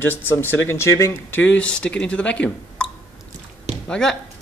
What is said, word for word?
Just some silicone tubing to stick it into the vacuum. Like that.